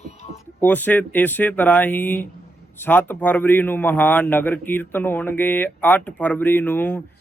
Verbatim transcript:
ਉਸੇ ਇਸੇ ਤਰ੍ਹਾਂ ਹੀ ਸੱਤ ਫਰਵਰੀ ਨੂੰ ਮਹਾਨ ਨਗਰ ਕੀਰਤਨ ਹੋਣਗੇ। ਅੱਠ ਫਰਵਰੀ ਨੂੰ